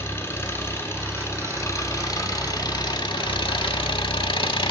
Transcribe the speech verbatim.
(no speech)